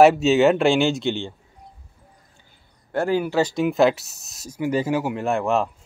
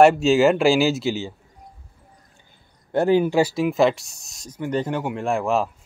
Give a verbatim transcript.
Pipe दिए गए हैं ड्रेनेज के लिए। वेरी इंटरेस्टिंग फैक्ट्स इसमें देखने को मिला है। वाह।